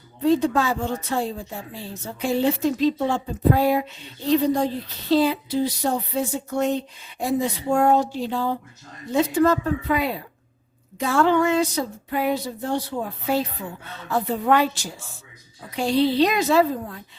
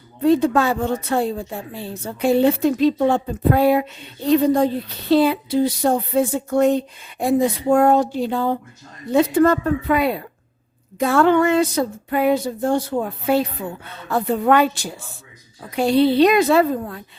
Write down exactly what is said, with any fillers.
Read the Bible. It'll tell you what that means. Okay, lifting people up in prayer, even though you can't do so physically in this world, you know. Lift them up in prayer. God will answer the prayers of those who are faithful, of the righteous. Okay, he hears everyone,